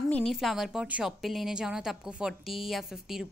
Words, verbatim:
mini flower pot shop पे लेने जाओ ना तो आपको फोर्टी या फिफ्टी